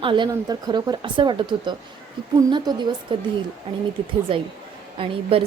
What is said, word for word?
आल्यानंतर खरोखर असं वाटत होतं की पुन्हा तो दिवस कधी येईल आणि मी तिथे जाईल. आणि बरेच